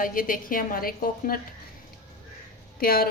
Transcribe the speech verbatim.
ये देखिए हमारे कोकोनट तैयार